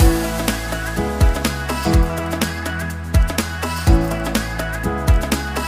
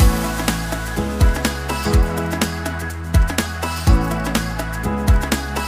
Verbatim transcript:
(no speech)